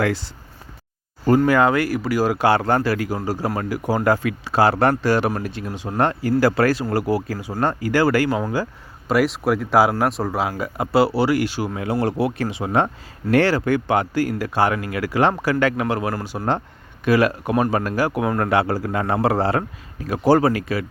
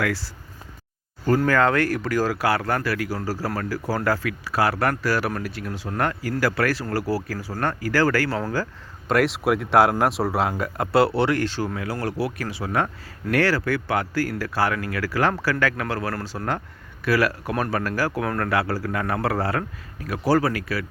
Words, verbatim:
Price. உண்மையாகவே இப்படி ஒரு கார் தான் தேடி கொண்டிருக்கிறோம், மண்டு ஹோண்டா ஃபிட் கார் தான் தேடுற மண்டிச்சிங்கன்னு சொன்னால் இந்த ப்ரைஸ் உங்களுக்கு ஓகேன்னு சொன்னால் இதை விடையும் அவங்க ப்ரைஸ் குறைச்சி தாரன்னு தான் சொல்கிறாங்க. அப்போ ஒரு இஷ்யூ மேலே உங்களுக்கு ஓகேன்னு சொன்னால் நேராக போய் பார்த்து இந்த காரை நீங்கள் எடுக்கலாம். கான்டாக்ட் நம்பர் வேணும்னு சொன்னால் கீழே கமெண்ட் பண்ணுங்கள். கமெண்ட் பண்ணுற ஆட்களுக்கு நான் நம்பர் தாரேன், நீங்கள் கால் பண்ணி கேட்டு